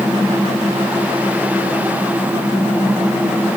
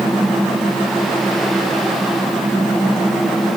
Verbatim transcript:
(no speech)